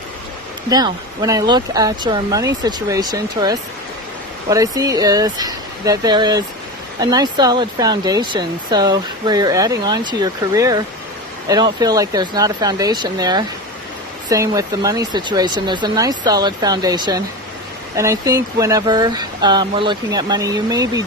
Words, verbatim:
Now, when I look at your money situation, Taurus, what I see is that there is a nice solid foundation. So where you're adding on to your career, I don't feel like there's not a foundation there. Same with the money situation. There's a nice solid foundation. And I think whenever um, we're looking at money, you may be